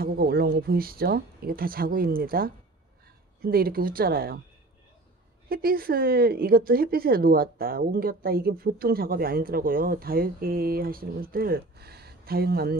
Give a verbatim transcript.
자구가 올라온 거 보이시죠? 이게 다 자구입니다. 근데 이렇게 웃잖아요. 햇빛을, 이것도 햇빛에 놓았다, 옮겼다, 이게 보통 작업이 아니더라고요. 다육이 하시는 분들, 다육맘